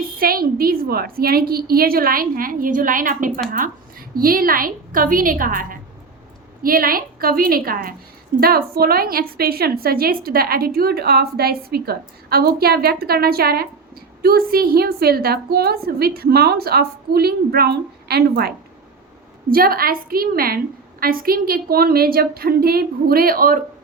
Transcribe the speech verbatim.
Saying these words, यानी कि ये जो लाइन है, ये जो लाइन आपने पढ़ा, ये लाइन कवि ने कहा है, ये लाइन कवि ने कहा है। The following expression suggest the attitude of the speaker. अब वो क्या व्यक्त करना चाह रहा है? To see him fill the cons with mounts of cooling brown and white. जब आइसक्रीम मैन आइसक्रीम के कोन में जब ठंडे भूरे और